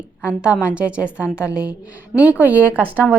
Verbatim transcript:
అంతా మంచి చేస్తాను తల్లి. నీకు ఏ కష్టం